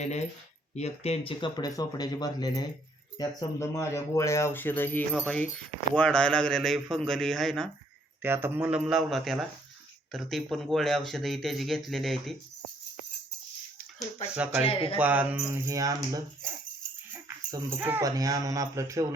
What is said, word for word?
एक त्यांचे कपडे चोपड्याचे भरलेले आहे. त्यात समजा माझ्या गोळ्या औषधं ही बाबा ही वाढायला लागलेलं आहे. फंगली आहे ना ते आता मलम लावला त्याला तर ते पण गोळ्या औषधं ही त्याची घेतलेली आहे. ते सकाळी कुपान हे आणलं समजा कुपान हे आणून आपलं ठेवलं.